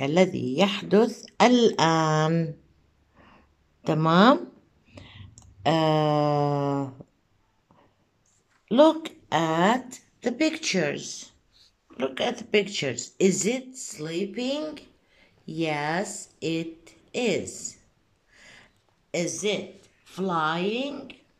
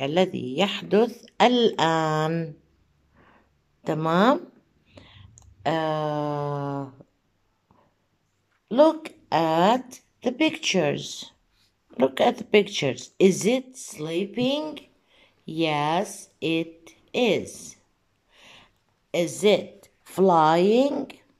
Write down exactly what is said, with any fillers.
الذي يحدث الآن. تمام. uh, look at the pictures. Look at the pictures. Is it sleeping? Yes, it is. Is it flying?